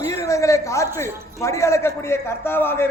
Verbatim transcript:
உயிரினங்களை காத்து படி அளக்கக்கூடிய கர்த்தாவாக